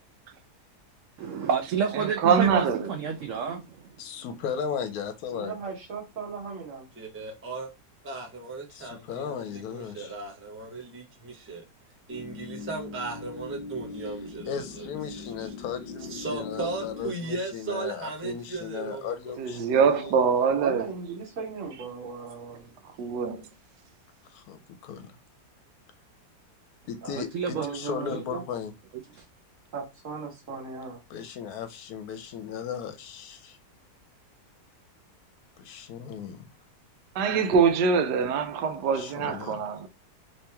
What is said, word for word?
آتیلا خودت میخوای بازی کنی آتیلا؟ سوپرم اگه حتی من هشتاد سال همینم که قهرمان چمپیونز لیگ میشه، قهرمان لیگ میشه، انگلیس هم قهرمان دنیا میشه، اسمی میشینه، تاج ساکا تو یه سال همه چیه زیاد باحاله. انگلیس فکر نمیکنم خوبه. خب بکنم بیتی شلل برو پایین. حتما اسپانیا بشین افشین بشین نداشت بشین. من یه گوجه بده، من میخوام بازی نکنم.